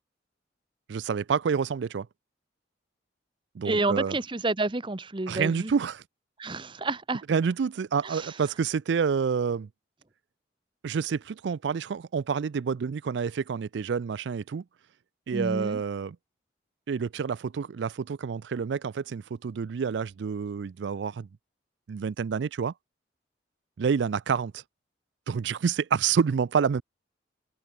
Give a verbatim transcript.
Je savais pas à quoi ils ressemblaient, tu vois? Donc Et en fait, heu qu'est-ce que ça t'a fait quand tu les as Rien du vus? tout! Rien du tout, tu sais? Ah ah, parce que c'était, hem je sais plus de quoi on parlait, je crois qu'on parlait des boîtes de nuit qu'on avait fait quand on était jeunes, machin et tout et Mmh mh. heu et le pire, la photo la photo qu'a montré le mec, en fait, c'est une photo de lui à l'âge de il devait avoir une vingtaine d'années, tu vois? Là, il en a quarante. Donc du coup, c'est absolument pas la même